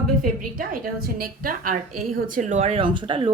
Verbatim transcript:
হবে ফেব্রিকটা। এটা হচ্ছে নেকটা আর এই হচ্ছে লোয়ারের অংশটা।